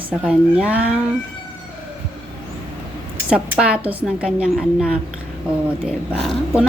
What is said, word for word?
sa kanyang sapatos ng kanyang anak. O, diba?